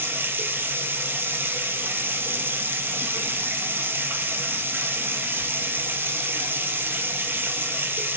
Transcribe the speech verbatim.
(no speech)